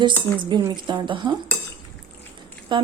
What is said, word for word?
bir miktar daha.